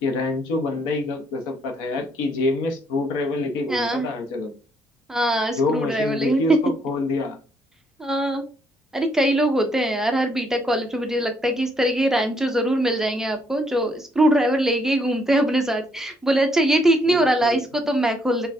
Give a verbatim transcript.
ये रैंचो बंदा ही ग- गजब का था यार, कि जेब में स्क्रू ड्राइवर लेके घूमता हाँ था हर जगह। हाँ, जो स्क्रू मशीन ड्राइवर दिखी उसको लेके खोल दिया। हाँ। अरे कई लोग होते हैं यार, हर बीटेक कॉलेज में मुझे लगता है कि इस तरह के रैंचो जरूर मिल जाएंगे आपको, जो स्क्रू ड्राइवर लेके ही घूमते हैं अपने साथ। बोले अच्छा ये ठीक नहीं हो रहा ला, बिल्कुल। इसको तो मैं खोल